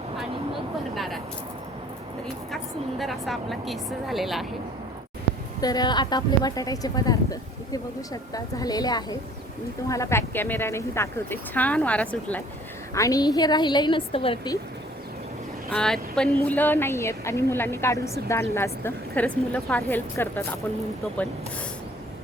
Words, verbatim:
आणि मग भरणार आहे. तर इतका सुंदर असा आपला केस झालेला आहे. तर आता आपले बटाट्याचे पदार्थ इथे बघू शकता झालेले आहेत. मी तुम्हाला बॅक कॅमेऱ्यानेही दाखवते. छान वारा सुटला आहे आणि हे राहिलंही नसतं वरती, पण मुलं नाही आहेत आणि मुलांनी काढूनसुद्धा आणलं असतं. खरंच मुलं फार हेल्प करतात आपण म्हणतो पण.